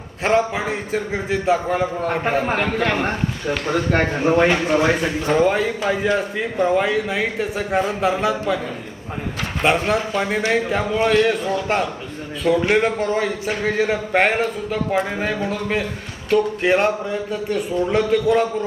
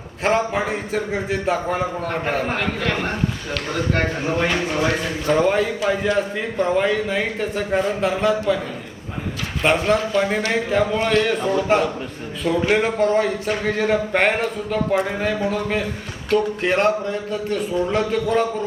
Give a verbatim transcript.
खराब पाणी इचलकरंजीत दाखवायला कोणाला मिळालं? परत काय प्रवाही पाहिजे असती, प्रवाही नाही. त्याचं कारण धरणात पाणी नाही, धरणात पाणी नाही त्यामुळं हे सोडतात. सोडलेलं परवा इचलकरंजीला प्यायला सुद्धा पाणी नाही म्हणून मी तो केला प्रयत्न, ते सोडलं ते कोल्हापूर